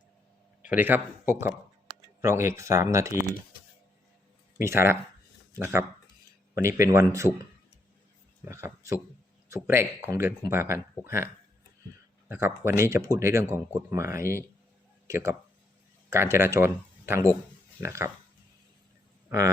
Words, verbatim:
สวัสดีครับพบกับรองเอกสามนาทีมีสาระนะครับวันนี้เป็นวันศุกร์นะครับศุกร์ศุกร์แรกของเดือนกุมภาพันธ์หกสิบห้านะครับวันนี้จะพูดในเรื่องของกฎหมายเกี่ยวกับการจราจรทางบกนะครับ